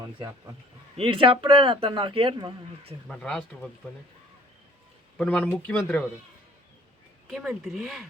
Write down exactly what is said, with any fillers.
ఈ చెప్పడే అతను నాకు ఏమో మన రాష్ట్రపతి పని ఇప్పుడు మన ముఖ్యమంత్రి ఎవరు ముఖ్యమంత్రి